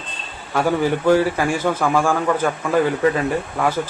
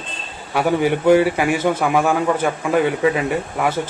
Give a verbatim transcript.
అతను వెళ్ళిపోయాడు, కనీసం సమాధానం కూడా చెప్పకుండా వెళ్ళిపోయాడండి. లాస్ట్ వచ్చి